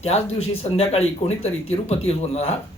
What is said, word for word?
त्याच दिवशी संध्याकाळी कोणीतरी तिरुपतीहून